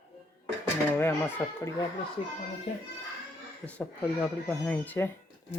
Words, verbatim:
અને હવે આમાં સક્કરિયું આપણે શીખવાનું છે. સક્કરિયું આપણી પાસે અહીં છે